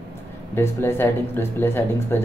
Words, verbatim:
display settings display settings पे